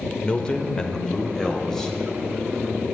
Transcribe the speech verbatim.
Milton and the Blue Hills.